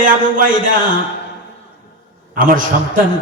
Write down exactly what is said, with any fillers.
আবু ওয়াইদা আমার সন্তান